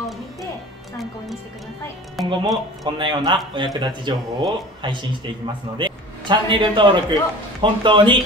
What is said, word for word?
を見て参考にしてください。今後もこんなようなお役立ち情報を配信していきますので、チャンネル登録本当に